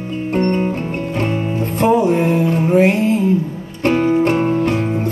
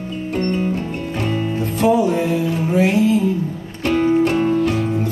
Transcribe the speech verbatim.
The falling rain